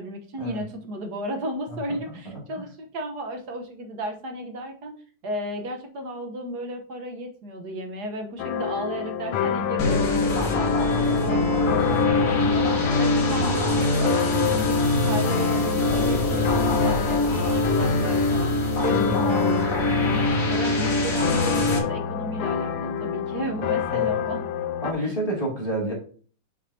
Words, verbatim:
yapabilmek için yine Evet. tutmadı bu arada onu da söyleyeyim. Çalışırken ve işte o şekilde dershaneye giderken e, gerçekten aldığım böyle para yetmiyordu yemeğe ve bu şekilde ağlayarak dershaneye geri Ekonomiyle alakalı tabii ki bu mesele o. Ama lise de çok güzeldi.